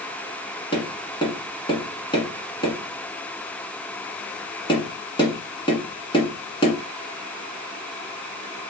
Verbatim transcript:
(no speech)